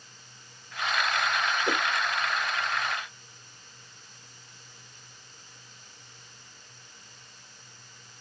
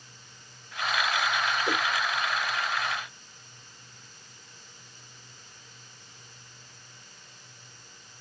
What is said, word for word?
(no speech)